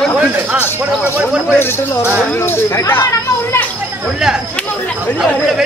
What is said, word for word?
ரிட்டர்ன்ல வர